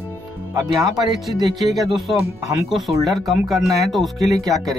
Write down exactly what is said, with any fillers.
अब यहाँ पर एक चीज़ देखिएगा दोस्तों, हमको शोल्डर कम करना है तो उसके लिए क्या करें,